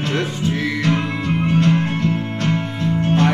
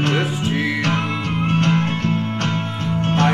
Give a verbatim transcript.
just you.